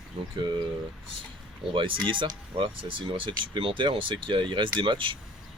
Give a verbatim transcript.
Donc euh, on va essayer ça. Voilà, ça c'est une recette supplémentaire. On sait qu'il y a, il reste des matchs.